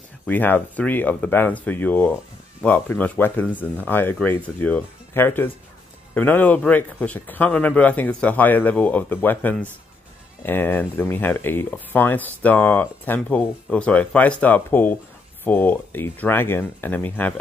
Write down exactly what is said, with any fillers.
We have three of the balance for your, well, pretty much weapons and higher grades of your characters. We have another little brick, which I can't remember, I think it's the higher level of the weapons. And then we have a five star temple, oh sorry, five star pool for a dragon, and then we have